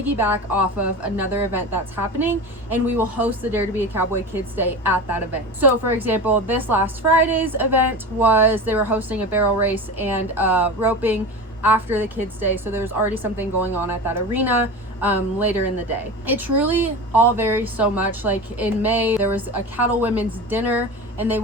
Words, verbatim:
piggyback off of another event that's happening, and we will host the Dare to Be a Cowboy Kids Day at that event. So for example, this last Friday's event was they were hosting a barrel race and uh, roping after the Kids Day, so there was already something going on at that arena um, later in the day. It truly all varies so much. Like in May, there was a Cattle Women's Dinner, and they